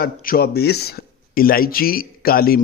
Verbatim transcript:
चौबीस इलायची काली